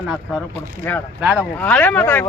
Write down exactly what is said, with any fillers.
ನಾಲ್ಕು ಸಾವಿರ ಕೊಡ್ತೀನಿ ಬೇಡ.